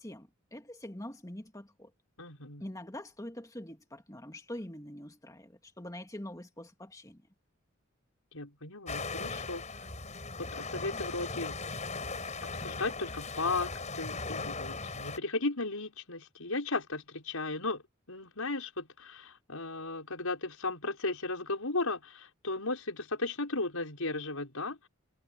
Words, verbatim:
тем. Это сигнал сменить подход. Мгм. Иногда стоит обсудить с партнером, что именно не устраивает, чтобы найти новый способ общения. Я поняла, хорошо. Вот советы вроде обсуждать только факты, или вот не переходить на личности. Я часто встречаю, но, м, знаешь, вот э, когда ты в самом процессе разговора, то эмоции достаточно трудно сдерживать, да?